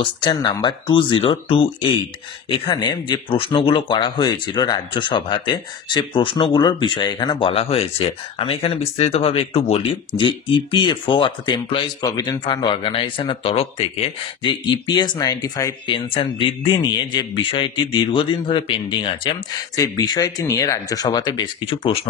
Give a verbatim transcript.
Question number two zero two eight. এখানে যে প্রশ্নগুলো করা হয়েছিল রাজ্যসভাতে সে প্রশ্নগুলোর বিষয়ে এখানে বলা হয়েছে। আমি এখানে বিস্তারিতভাবে একটু বলি যে ইপিএফও অর্থাৎ এমপ্লয়িজ প্রভিডেন্ট ফান্ড অর্গানাইজেশনের তরফ থেকে যে ইপিএস নাইনটি ফাইভ পেনশন বৃদ্ধি নিয়ে যে বিষয়টি দীর্ঘদিন ধরে পেন্ডিং আছে সেই বিষয়টি নিয়ে রাজ্যসভাতে বেশ কিছু প্রশ্ন